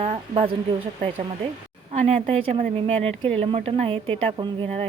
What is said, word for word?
भाजून घेऊ शकता ह्याच्यामध्ये. आणि आता ह्याच्यामध्ये मी मॅरिनेट केलेलं मटण आहे ते टाकून घेणार आहे.